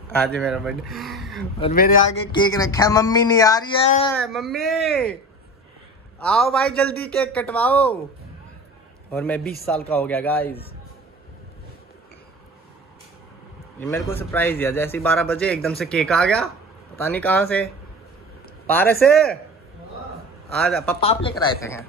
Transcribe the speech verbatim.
आज मेरा बर्थडे और मेरे आगे केक रखा है। मम्मी नहीं आ रही है, मम्मी आओ भाई जल्दी केक कटवाओ। और मैं बीस साल का हो गया गाइस। ये मेरे को सरप्राइज दिया, जैसे ही बारह बजे एकदम से केक आ गया, पता नहीं कहाँ से। पारे से आ जा, पापा आप लेकर आए थे।